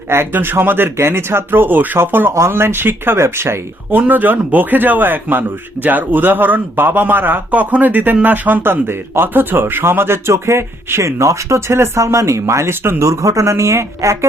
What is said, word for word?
একজন সমাজের জ্ঞানী ছাত্র ও সফল অনলাইন শিক্ষা ব্যবসায়ী, অন্যজন বকে যাওয়া এক মানুষ যার উদাহরণ বাবা মারা কখনোই দিতেন না সন্তানদের, অথচ সমাজের চোখে সেই নষ্ট ছেলে সালমানই মাইলস্টোন দুর্ঘটনা নিয়ে একে